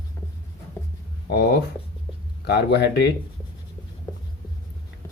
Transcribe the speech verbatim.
of carbohydrate